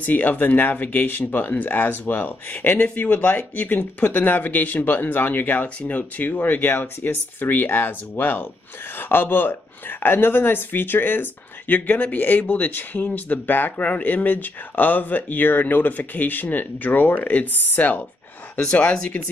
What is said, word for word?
of the navigation buttons as well. And if you would like, you can put the navigation buttons on your Galaxy Note two or your Galaxy S three as well. Uh, but another nice feature is you're going to be able to change the background image of your notification drawer itself. So as you can see,